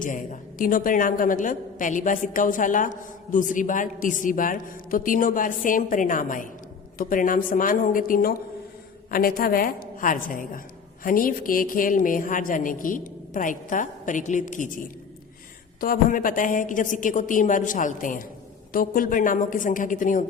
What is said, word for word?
जाएगा। तीनों परिणाम का मतलब पहली बार सिक्का उछाला, दूसरी बार, तीसरी बार, तो तीनों बार सेम परिणाम आए तो परिणाम समान होंगे तीनों, अन्यथा वह हार जाएगा। हनीफ के खेल में हार जाने की प्रायिकता परिकलित कीजिए। तो अब हमें पता है कि जब सिक्के को तीन बार उछालते हैं तो कुल परिणामों की संख्या कितनी होती है।